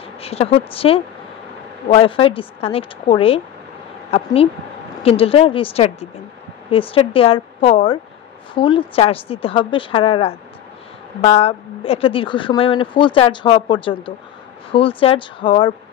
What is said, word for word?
সেটা হচ্ছে wifi disconnect করে আপনি কিন্ডলটা রিস্টার্ট দিবেন। রিস্টার্ট দেওয়ার পর ফুল চার্জ দিতে হবে সারা রাত বা একটা দীর্ঘ সময়, মানে ফুল চার্জ হওয়া পর্যন্ত। ফুল চার্জ হওয়ার